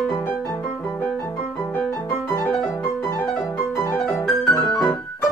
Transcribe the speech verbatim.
(no speech)